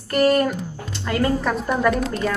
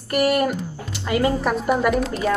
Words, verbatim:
que a mí me encanta andar en pijama.